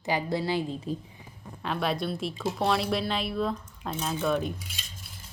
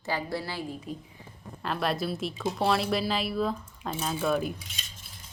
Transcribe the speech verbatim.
શાક બનાવી દીધી. આ બાજુમાં તીખું પાણી બનાવ્યું અને આ ગળ્યું.